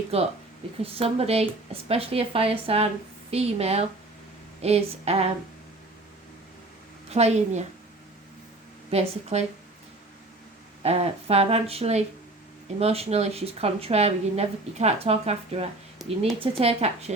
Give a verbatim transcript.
gut, because somebody, especially a fire sign female, is um, playing you, basically. Uh, financially, emotionally, she's contrary. You never, you can't talk after her. You need to take action.